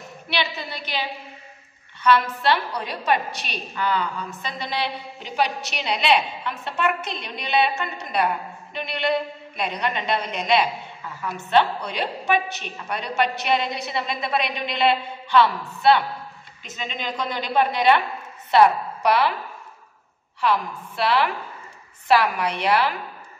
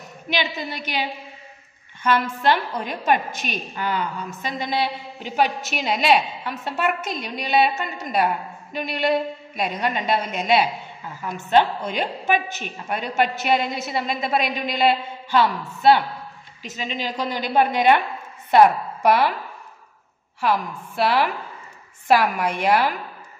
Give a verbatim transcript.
ഇനി അടുത്ത് നോക്കിയേ, ഹംസം ഒരു പക്ഷി. ആ ഹംസം എന്താണ്? ഒരു പക്ഷിയാണ് അല്ലേ. ഹംസം പറക്കില്ലേ ഉണ്ണികളെ? കണ്ടിട്ടുണ്ടോ ഉണ്ണികള്? എല്ലാവരും കണ്ടിട്ടുണ്ടാവില്ല അല്ലേ. ആ ഹംസം ഒരു പക്ഷി. അപ്പൊ ഒരു പക്ഷി ആരെന്ന് വെച്ചാൽ നമ്മൾ എന്താ പറയേണ്ട ഉണ്ണികളെ? ഹംസം. ടീച്ചറിന്റെ ഉണ്ണികൾക്ക് ഒന്നുകൂടി പറഞ്ഞുതരാം. സർപ്പം, ഹംസം, സമയം,